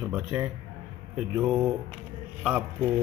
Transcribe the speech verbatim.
से बचें कि जो आपको